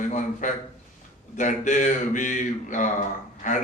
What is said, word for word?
In fact, that day we uh, had